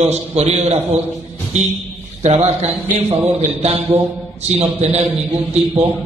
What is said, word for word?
Los coreógrafos y trabajan en favor del tango sin obtener ningún tipo